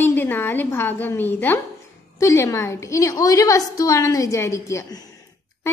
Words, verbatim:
Point നാല് ഭാഗം വീതം തുല്യമായിട്ട്. ഇനി ഒരു വസ്തുവാണെന്ന് വിചാരിക്കുക.